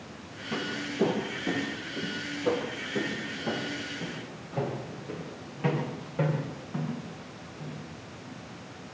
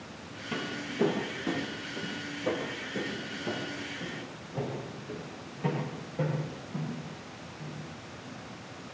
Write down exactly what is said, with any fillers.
(no speech)